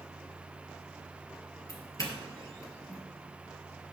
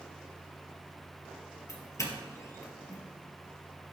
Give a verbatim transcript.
(no speech)